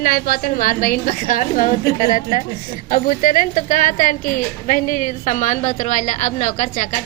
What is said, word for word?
नहीं पता हमार बहन बकार बहुत करत ला। अब उतरे तो कहता कि बहनी सामान बतरवाइला, अब नौकर चाकर